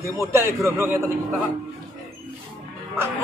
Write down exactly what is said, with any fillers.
Dia modal ya gerombrong ngeten iki, Pak.